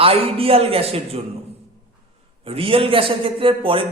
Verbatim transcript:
Ideal গ্যাসের জন্য। Real গ্যাসের ক্ষেত্রে পরের